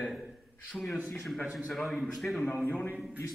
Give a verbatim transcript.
Shumë njënësi që më ka qenë se radhi i mbështetur nga Unioni.